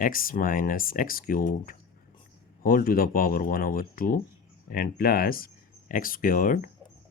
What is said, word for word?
x minus x cubed whole to the power one over two and plus x squared